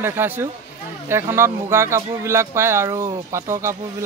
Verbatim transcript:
দেখাইছো এখনত মুগাৰ কাপোৰ বিলাক পায় আৰু পাটৰ কাপোৰ